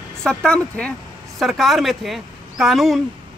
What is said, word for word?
सत्ता में थे, सरकार में थे, कानून